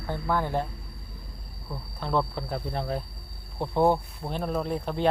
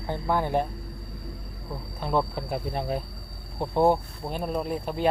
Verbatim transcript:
ให้มานี่แหละโอ้ทางรถเพิ่นกับพี่น้องเลยโอ้โหบ่เห็นรถเลขทะเบียน